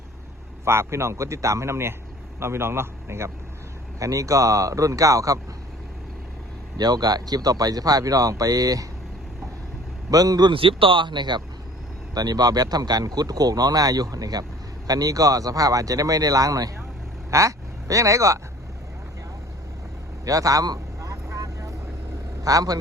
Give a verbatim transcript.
ฝากพี่น้องกดติดตามให้น้ำเนี่ยน้องพี่น้องเนาะนะครับคันนี้ก็รุ่นเก้าครับเดี๋ยวกับคลิปต่อไปจะพาพี่น้องไปเบิ้งรุ่นสิบต่อนะครับตอนนี้บาวแบททำการคุดโขกน้องหน้าอยู่นะครับคันนี้ก็สภาพอาจจะได้ไม่ได้ล้างหน่อยฮะเป็นยังไงก่อนเดี๋ยวถามถามเพิ่น